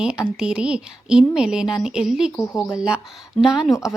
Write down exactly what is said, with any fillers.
ಅಂತೀರಿ, ಇನ್ಮೇಲೆ ನಾನು ಎಲ್ಲಿಗೂ ಹೋಗಲ್ಲ. ನಾನು